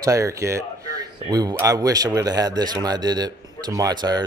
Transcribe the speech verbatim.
tire kit. We I wish I would have had this when I did it to my tires.